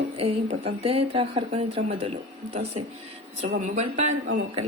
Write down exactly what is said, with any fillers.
Es importante trabajar con el traumatólogo. Entonces, nosotros vamos igual pan, vamos a buscar